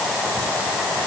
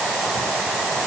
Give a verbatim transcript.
(no speech)